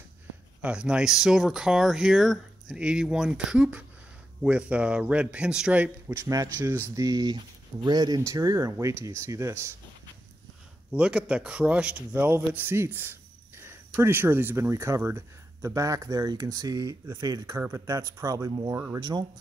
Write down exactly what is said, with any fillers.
A nice silver car here, an eighty-one coupe with a red pinstripe, which matches the red interior. And wait till you see this. Look at the crushed velvet seats. Pretty sure these have been recovered. The back there, you can see the faded carpet. That's probably more original.